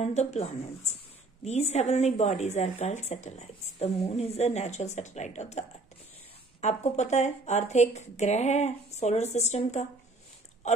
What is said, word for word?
around the planets. These heavenly bodies are called satellites. The moon is the natural satellite of the earth. आपको पता है अर्थ एक ग्रह है सोलर सिस्टम का,